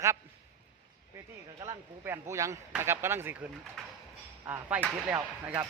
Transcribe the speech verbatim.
ครับเวทีก็กำลังปูแป้นปูยังนะครับกำลังสิขึ้นอ่าไฟติดแล้วนะครับ